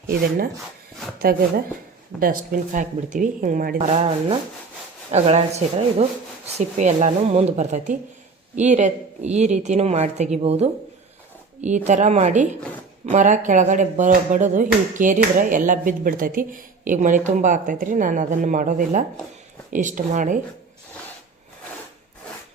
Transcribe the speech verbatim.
ಇದನ್ನು ತೆಗೆದು ಡಸ್ಟ್ಬಿನ್ಗೆ ಹಾಕಿಬಿಡ್ತೀವಿ. ಹಿಂಗೆ ಮಾಡಿ ಮರವನ್ನು ಅಗಳಾಡಿಸಿದ್ರೆ ಇದು ಸಿಪ್ಪೆ ಎಲ್ಲನೂ ಮುಂದೆ ಬರ್ತೈತಿ. ಈ ರೇ ಈ ರೀತಿಯೂ ಮಾಡಿ ತೆಗಿಬೋದು. ಈ ಥರ ಮಾಡಿ ಮರ ಕೆಳಗಡೆ ಬ ಬಡೋದು ಹಿಂಗೆ ಕೇರಿದ್ರೆ ಎಲ್ಲ ಬಿದ್ದು ಬಿಡ್ತೈತಿ. ಈಗ ಮನೆ ತುಂಬ ಆಗ್ತೈತ್ರಿ, ನಾನು ಅದನ್ನು ಮಾಡೋದಿಲ್ಲ. ಇಷ್ಟು ಮಾಡಿ